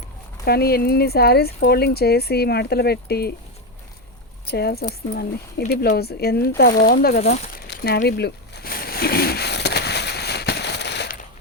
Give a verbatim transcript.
కానీ ఎన్ని శారీస్ ఫోల్డింగ్ చేసి మడతలు పెట్టి చేయాల్సి వస్తుందండి. ఇది బ్లౌజ్ ఎంత బాగుందో కదా, నేవీ బ్లూ.